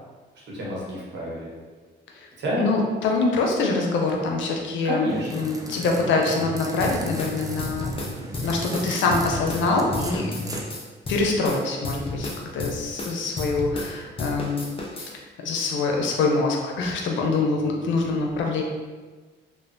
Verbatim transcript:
что те мозги вправили. Хотя Ну, там не просто же разговор, там всё-таки, Конечно. м, тебя пытаются на направить, наверное, на на чтобы ты сам осознал и перестроить, может быть, как-то с свою, эм, свой свой мозг, чтобы он думал в ну в нужном направлении.